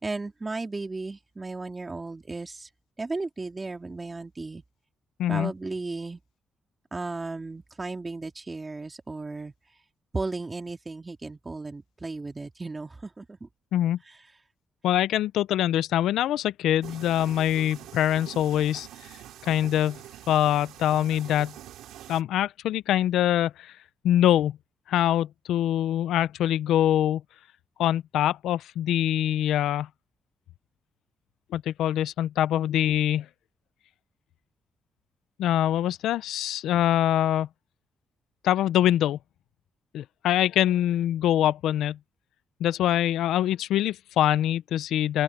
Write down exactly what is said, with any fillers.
And my baby, my one year old, is definitely there with my auntie, Mm-hmm. probably um climbing the chairs or pulling anything he can pull and play with it, you know. Mm-hmm. Well, I can totally understand. When I was a kid, uh, my parents always kind of uh, tell me that I'm actually kind of know how to actually go on top of the uh, what they call this, on top of the uh, what was this uh, top of the window. I, I can go up on it. That's why uh, it's really funny to see that